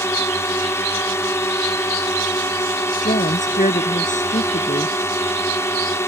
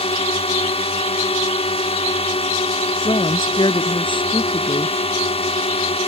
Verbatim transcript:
John stared at her stupidly.